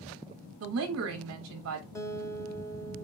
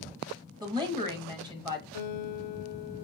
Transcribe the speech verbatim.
The lingering mentioned by